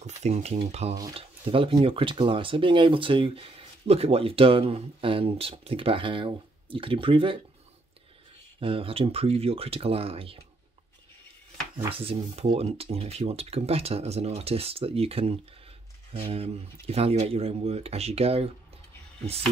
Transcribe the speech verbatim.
thinking part. Developing your critical eye, so being able to look at what you've done and think about how you could improve it. Uh, how to improve your critical eye. And this is important, you know, if you want to become better as an artist, that you can um, evaluate your own work as you go and see